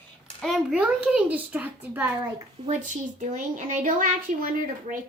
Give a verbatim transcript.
And I'm really getting distracted by like what she's doing, and I don't actually want her to break